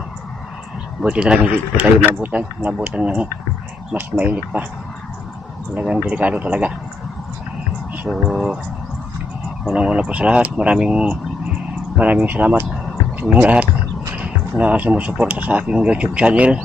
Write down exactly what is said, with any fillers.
Buti talaga hindi ko tayo mabutan, nabutan ng mas mainit pa. Talagang delikado talaga. So, unang-una po sa lahat, maraming maraming salamat sa inyong lahat na sumusuporta sa aking YouTube channel.